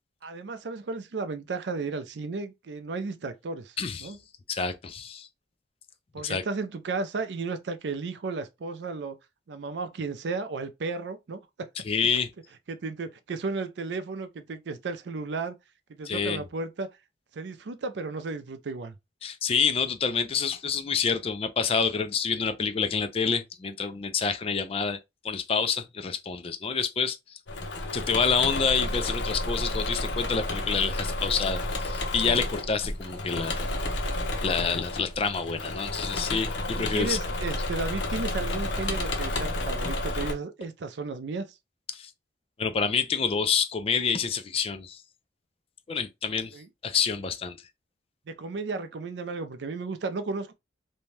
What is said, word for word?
Además, ¿sabes cuál es la ventaja de ir al cine? Que no hay distractores, ¿no? Exacto. Porque Exacto. estás en tu casa y no está que el hijo, la esposa, lo, la mamá o quien sea, o el perro, ¿no? Sí. que, te, que suena el teléfono, que, te, que está el celular, que te sí. toca la puerta. Se disfruta, pero no se disfruta igual. Sí, no, totalmente. Eso es, eso es muy cierto. Me ha pasado que estoy viendo una película aquí en la tele, me entra un mensaje, una llamada, pones pausa y respondes, ¿no? Y después se te va la onda y ves a hacer otras cosas. Cuando te diste cuenta, la película la dejaste pausada y ya le cortaste como que la, la, la, la trama buena, ¿no? Entonces, sí, yo prefiero eso. Este, David, ¿tienes algún género favorito que digas, estas son las mías? Bueno, para mí tengo dos: comedia y ciencia ficción. Bueno, y también sí. acción bastante. De comedia, recomiéndame algo, porque a mí me gusta, no conozco